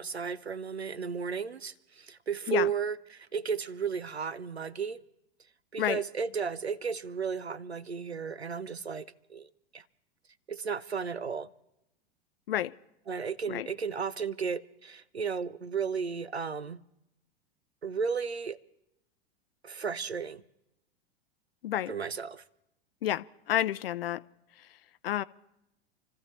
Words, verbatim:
outside for a moment in the mornings Yeah. before it gets really hot and muggy Right. because it does. It gets really hot and muggy here, and I'm just like, yeah, it's not fun at all. Right. Uh, it can Right. it can often get, you know, really um really frustrating for Right. myself. Yeah, I understand that. Um